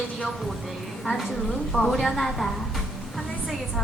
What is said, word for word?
레디오 모델. 아주 어. 노련하다. 하늘색이 잘